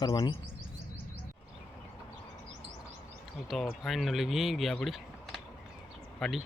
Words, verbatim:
કરવાની. તો ફાઇનલી વી ગઈ આપણી ગાડી.